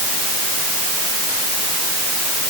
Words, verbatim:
(no speech)